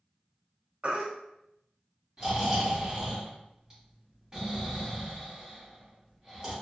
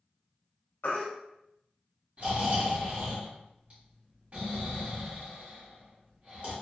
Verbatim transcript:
(no speech)